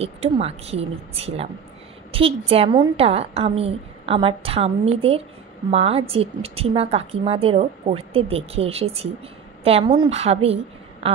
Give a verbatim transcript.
একটু মাখিয়ে নিচ্ছিলাম, ঠিক যেমনটা আমি আমার ঠাম্মিদের, মা, জেঠিমা, কাকিমাদেরও করতে দেখে এসেছি। তেমনভাবেই